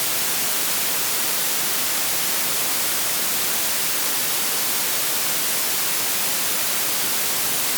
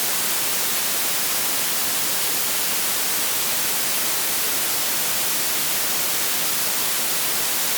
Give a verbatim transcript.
(no speech)